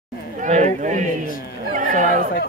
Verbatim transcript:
Wait, no. So I was like,